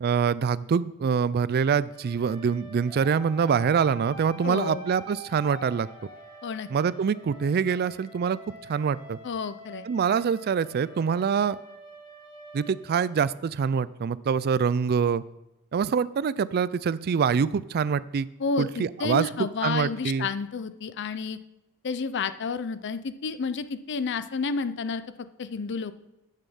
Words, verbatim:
अ, धाकधूक अ, भरलेल्या जीव दिन दिनचर्यामधनं बाहेर आला ना, तेव्हा तुम्हाला हो. आपल्या आपच छान वाटायला लागतो. हो, मग नक्कीच. तुम्ही कुठेही गेला असेल, तुम्हाला खूप छान वाटतं. हो, खरं आहे. तर मला असं विचारायचं आहे, तुम्हाला तिथे काय जास्त छान वाटतं? मतलब असं रंग, असं वाटतं ना, की आपल्याला तिथलची वायू खूप छान वाटली, हो, कुठली तिथेल आवाज खूप हवा छान एवढी वाटली. शांत होती आणि ते जे वातावरण होतं आणि तिथे म्हणजे तिथे ना, असं नाही म्हणता येणार की फक्त हिंदू लोक